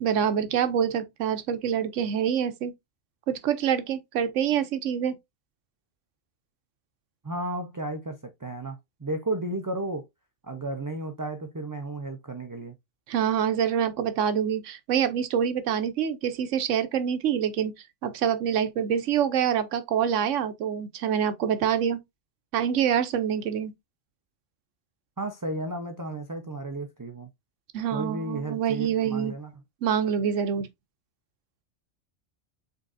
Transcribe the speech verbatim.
बराबर, क्या बोल सकते हैं, आजकल के लड़के हैं ही ऐसे। कुछ कुछ लड़के करते ही ऐसी चीजें। हाँ, अब क्या ही कर सकते हैं ना। देखो, डील करो। अगर नहीं होता है तो फिर मैं हूँ हेल्प करने के लिए। हाँ हाँ, जरूर मैं आपको बता दूंगी। वही अपनी स्टोरी बतानी थी, किसी से शेयर करनी थी, लेकिन अब सब अपनी लाइफ में बिजी हो गए और आपका कॉल आया तो अच्छा मैंने आपको बता दिया। थैंक यू यार सुनने के लिए। हाँ, सही है ना, मैं तो हमेशा ही तुम्हारे लिए फ्री हूँ। हाँ, कोई भी हेल्प चाहिए वही तो वही, मांग लेना। मांग लूंगी जरूर।